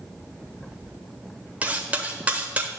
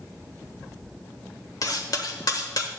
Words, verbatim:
(no speech)